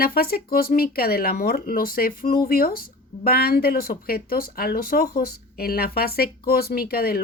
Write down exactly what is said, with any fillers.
La fase cósmica del amor, los efluvios van de los objetos a los ojos. En la fase cósmica del